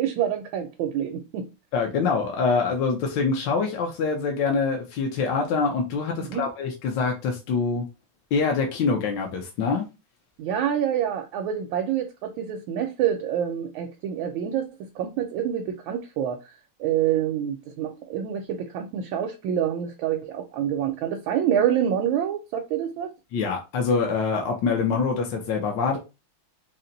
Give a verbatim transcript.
Ich war dann kein Problem. Ja, genau. Äh, also deswegen schaue ich auch sehr, sehr gerne viel Theater. Und du hattest, Mhm. glaube ich, gesagt, dass du eher der Kinogänger bist, ne? Ja, ja, ja, aber weil du jetzt gerade dieses Method ähm, Acting erwähnt hast, das kommt mir jetzt irgendwie bekannt vor. Ähm, das machen irgendwelche bekannten Schauspieler, haben das, glaube ich, auch angewandt. Kann das sein? Marilyn Monroe? Sagt dir das was? Ja, also äh, ob Marilyn Monroe das jetzt selber war,